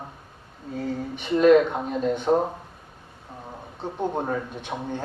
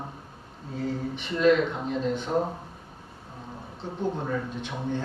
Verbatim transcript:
이 실내 강연에서 어, 끝부분을 이제 정리해